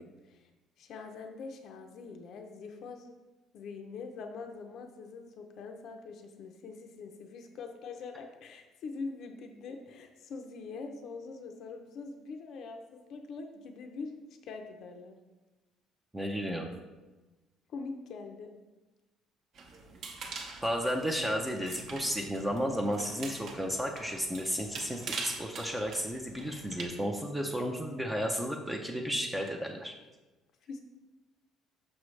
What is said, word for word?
Şahzade Şazi ile Zifoz Zihni zaman zaman sizin sokağın sağ köşesinde sinsi sinsi fiskoslaşarak sizin zibidi Suzi'ye sonsuz ve sorumsuz bir hayasızlıkla ikide bir şikayet ederler. Ne gülüyorsun? Komik geldi. Bazen de Şazi ile Zifoz Zihni zaman zaman sizin sokağın sağ köşesinde sinsi sinsi fiskoslaşarak sizi zibidi Suzi'ye sonsuz ve sorumsuz bir hayasızlıkla ikide bir şikayet ederler.